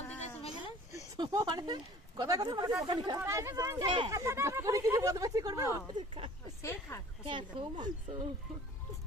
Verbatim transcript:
কথা কথা মানে বকানি খা খাতা দাও করে কি বদমাশি করবে সে খা সো